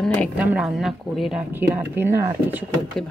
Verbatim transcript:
জন্য একদম রান্না করে রাখি, রাতে না আর কিছু করতে